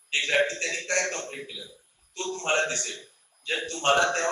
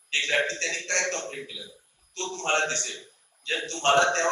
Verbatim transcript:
Exactly त्यांनी काय complaint केलं तो तुम्हाला दिसेल. जे तुम्हाला त्या